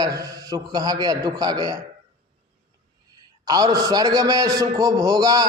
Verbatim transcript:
सुख कहाँ गया, दुख आ गया। और स्वर्ग में सुख भोगा